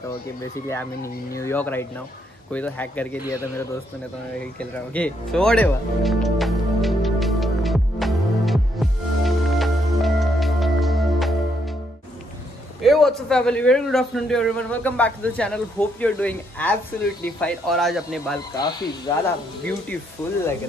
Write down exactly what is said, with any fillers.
तो कि basically I am in New York right now. कोई तो हैक करके दिया था मेरे दोस्तों ने, तो मैं खेल रहा हूँ। Okay so whatever. Hey what's up family, very good afternoon to everyone, welcome back to the channel, hope you're doing absolutely fine। और आज अपने बाल काफ़ी ज़्यादा ब्यूटीफुल लग